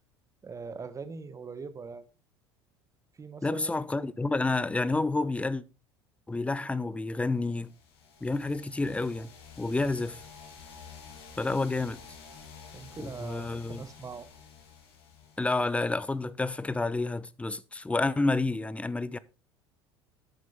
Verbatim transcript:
آه، اغاني قريبه يعني. في لا بس هو مثلا. عبقري هو، انا يعني هو هو بيألف وبيلحن وبيغني، بيعمل حاجات كتير قوي يعني وبيعزف، فلا هو جامد. ممكن أ... ممكن و... اسمعه. لا لا لا، خد لك لفة كده عليها تتبسط. وآن ماري، يعني آن ماري دي